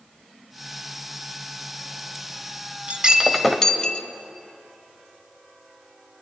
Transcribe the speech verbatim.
(no speech)